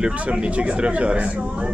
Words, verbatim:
Lift से हम नीचे की तरफ जा रहे हैं।